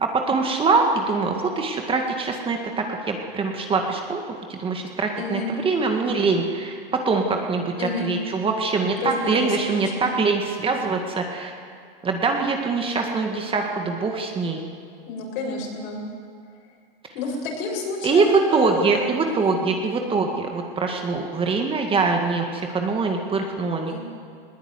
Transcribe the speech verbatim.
А потом шла и думаю: вот еще тратить щас на это, так как я прям шла пешком по пути, думаю, щас тратить на это время мне лень. Потом как-нибудь Мгм. отвечу. Вообще мне То есть так лень, вообще мне так лень связываться. Отдам я эту несчастную десятку, да бог с ней. Ну, конечно, да. Ну, в таких И случаях в итоге, и в итоге, и в итоге вот прошло время, я не психанула, не пырхнула, не Мгм.